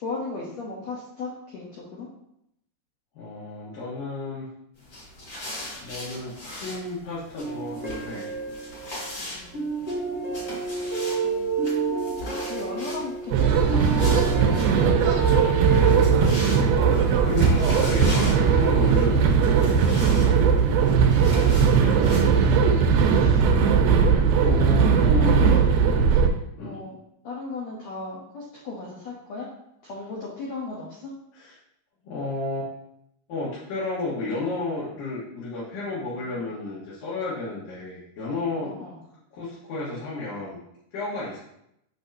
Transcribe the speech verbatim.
좋아하는 거 있어? 뭐 파스타 개인적으로? 어, 나는, 나는 크림 파스타 좋아하는데, 이거 얼마나 먹겠어? 뭐 다른 거는 다 코스트코 가서 살 거야? 정보 더 필요한 건 없어? 어, 어, 특별한 거, 뭐, 연어를 우리가 회로 먹으려면 이제 썰어야 되는데, 연어 어어. 코스트코에서 사면 뼈가 있어.